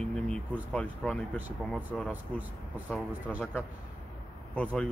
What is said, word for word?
Innymi kurs kwalifikowanej pierwszej pomocy oraz kurs podstawowy strażaka pozwolił